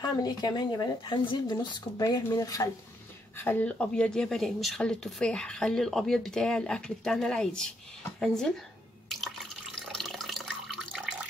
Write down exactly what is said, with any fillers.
هعمل ايه كمان يا بنات؟ هنزل بنص كوبايه من الخل، خل الابيض يا بنات، مش خل التفاح، خل الابيض بتاع الاكل بتاعنا العادي. هنزل